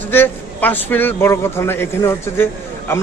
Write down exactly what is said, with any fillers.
যে pass fail বড় কথা না, এখানে হচ্ছে যে